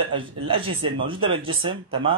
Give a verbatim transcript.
الأجهزة الموجودة بالجسم تمام